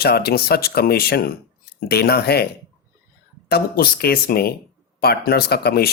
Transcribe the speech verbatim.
charging सच commission देना है, तब उस केस में पार्टनर्स का कमीशन